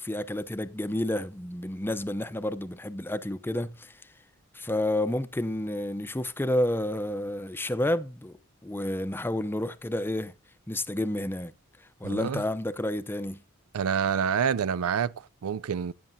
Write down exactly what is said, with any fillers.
في اكلات هناك جميله بالنسبه ان احنا برضو بنحب الاكل وكده. فممكن نشوف كده الشباب ونحاول نروح كده ايه، نستجم هناك. ولا انت خلاص. عندك رأي تاني؟ انا انا عاد انا معاكم ممكن.